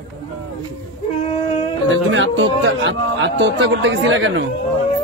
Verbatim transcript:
তুমি আত্মহত্যা আত্মহত্যা করতে গেছিলা কেন?